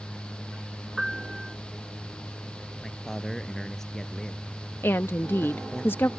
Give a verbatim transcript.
My father, in earnest yet lived. And indeed, his government